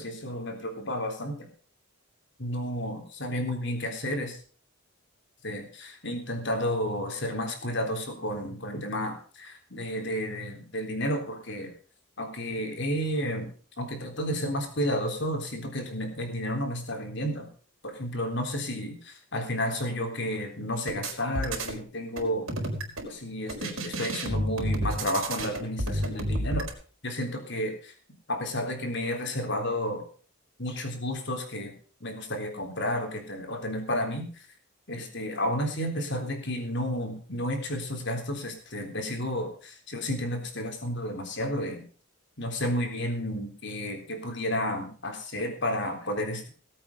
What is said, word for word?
Eso me preocupa bastante. No sabía muy bien qué hacer. Este, he intentado ser más cuidadoso con, con el tema de- de- del dinero porque aunque, he- aunque trato de ser más cuidadoso, siento que el, el dinero no me está rindiendo. Por ejemplo, no sé si al final soy yo que no sé gastar o si tengo, o si este, estoy haciendo muy mal trabajo en la administración del dinero. Yo siento que a pesar de que me he reservado muchos gustos que me gustaría comprar o, que ten- o tener para mí, este, aún así, a pesar de que no, no he hecho esos gastos, este, me sigo, sigo sintiendo que estoy gastando demasiado. Eh, no sé muy bien qué, qué pudiera hacer para poder este,